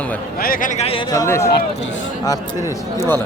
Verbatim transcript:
চল্লিশ আটত্রিশ কি বলে